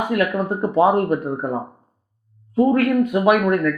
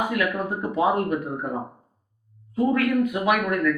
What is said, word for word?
ராசி லக்னத்துக்கு பார்வை பெற்றிருக்கலாம். சூரியன் செவ்வாயினுடைய